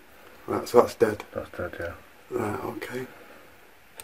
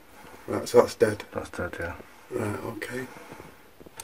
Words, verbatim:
Right, so that's dead. That's dead, yeah. Right, okay.